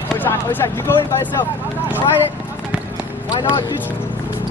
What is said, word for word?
Ozan, Ozan, you go in by yourself. Try it. Why not? Good.